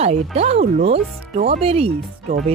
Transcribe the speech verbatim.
এটা হলো strawberry strawberry